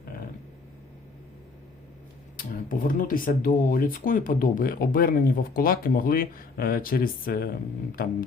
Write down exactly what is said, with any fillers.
повернутися до людської подоби, обернені вовкулаки могли через там,